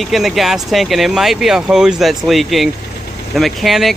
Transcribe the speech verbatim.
leak in the gas tank, and it might be a hose that's leaking. The mechanic